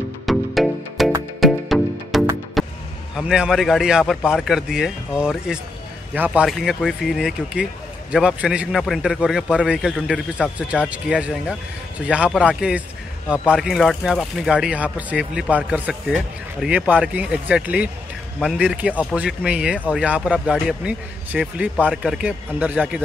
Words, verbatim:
हमने हमारी गाड़ी यहाँ पर पार्क कर दी है और इस यहाँ पार्किंग का कोई फ़ी नहीं है, क्योंकि जब आप शनि शिंगणापुर इंटर करोगे पर व्हीकल ट्वेंटी रुपीज़ आपसे चार्ज किया जाएगा। तो यहाँ पर आके इस पार्किंग लॉट में आप अपनी गाड़ी यहाँ पर सेफली पार्क कर सकते हैं। और ये पार्किंग एग्जैक्टली मंदिर के अपोजिट में ही है और यहाँ पर आप गाड़ी अपनी सेफली पार्क करके अंदर जाके